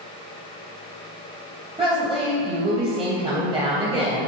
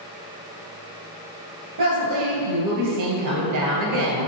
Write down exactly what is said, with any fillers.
Presently, you will be seen coming down again.